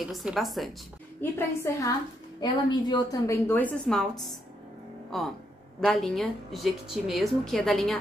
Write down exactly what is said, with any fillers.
Gostei bastante. E pra encerrar, ela me enviou também dois esmaltes, ó, da linha Jequiti mesmo, que é da linha